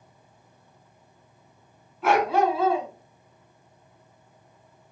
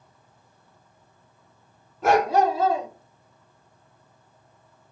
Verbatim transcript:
(no speech)